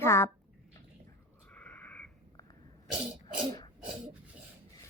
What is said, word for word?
ครับ